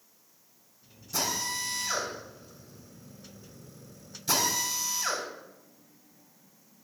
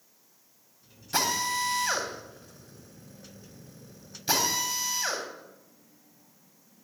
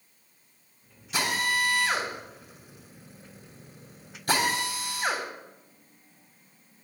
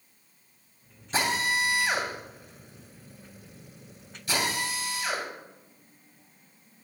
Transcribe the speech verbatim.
(no speech)